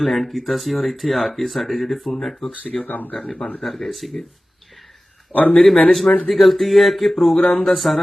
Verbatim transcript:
Land किया सी और इत्थे आके साडे जिहड़े फोन नैटवर्क सीगे वो काम करने बंद कर गए सीगे। और मेरी मैनेजमेंट की गलती है कि प्रोग्राम का सारा